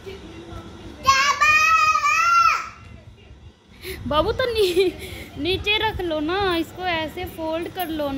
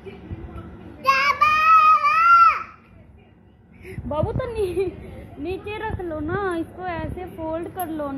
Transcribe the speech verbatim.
बाबू तो नी, नीचे रख लो ना, इसको ऐसे फोल्ड कर लो ना।